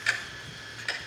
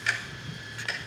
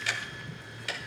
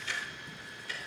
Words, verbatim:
(no speech)